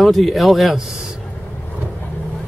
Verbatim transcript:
County L S